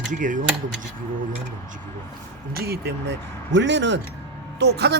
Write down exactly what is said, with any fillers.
움직여요. 요놈도 움직이고 요놈도 움직이고 움직이기 때문에 원래는 또 가장